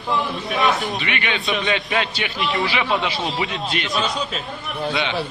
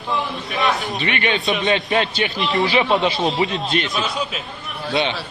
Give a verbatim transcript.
Двигается, блядь, пять техники уже подошло, будет десять. Подошло пять? Да.